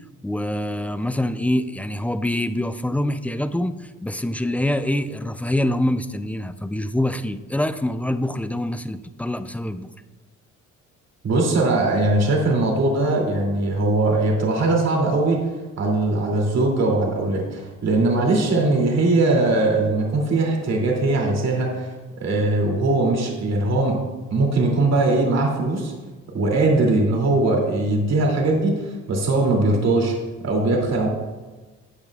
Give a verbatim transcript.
ومثلا ايه يعني هو بي بيوفر لهم احتياجاتهم، بس مش اللي هي ايه الرفاهيه اللي هم مستنيينها، فبيشوفوه بخيل. ايه رايك في موضوع البخل ده والناس اللي بتطلق بسبب البخل؟ بص انا يعني شايف إن الموضوع ده يعني هو هي بتبقى حاجه صعبه قوي على على الزوجه وعلى الاولاد. لان معلش يعني هي لما يكون في احتياجات هي عايزاها، آه، وهو مش يعني هو ممكن يكون بقى ايه معاه فلوس وقادر ان هو يديها الحاجات دي، بس هو ما بيرضاش او بيبخل